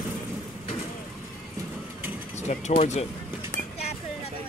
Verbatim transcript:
Step towards it.